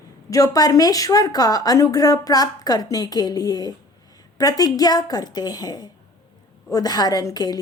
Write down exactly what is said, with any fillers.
जो परमेश्वर का अनुग्रह प्राप्त करने के लिए प्रतिज्ञा करते हैं। उदाहरण के लिए